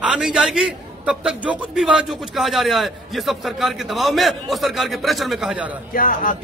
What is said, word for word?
आ नहीं जाएगी तब तक जो कुछ भी वहाँ जो कुछ कहा जा रहा है ये सब सरकार के दबाव में और सरकार के प्रेशर में कहा जा रहा है। क्या